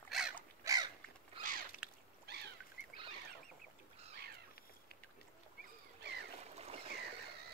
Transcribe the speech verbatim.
(no speech)